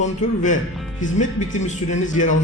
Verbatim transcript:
kontür ve hizmet bitimi süreniz yer almaktadır.